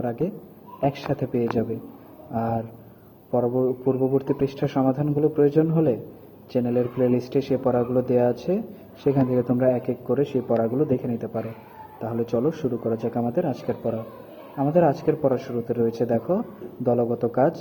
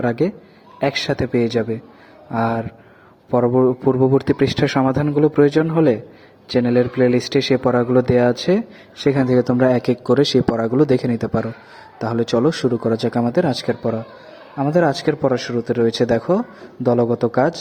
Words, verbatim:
আগে একসাথে পেয়ে যাবে। আর পূর্ববর্তী পৃষ্ঠা সমাধানগুলো প্রয়োজন হলে চ্যানেলের প্লেলিস্টে সেই পড়াগুলো দেওয়া আছে, সেখান থেকে তোমরা এক এক করে সেই পড়াগুলো দেখে নিতে পারো। তাহলে চলো শুরু করা যাক আমাদের আজকের পড়া। আমাদের আজকের পড়া শুরুতে রয়েছে দেখো দলগত কাজ।